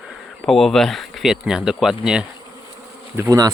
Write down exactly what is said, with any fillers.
połowę kwietnia, dokładnie dwunastego